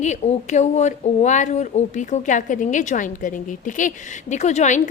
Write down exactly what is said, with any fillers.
O Q और O R और O P को क्या करेंगे, ज्वाइन करेंगे। ठीक है, देखो ज्वाइन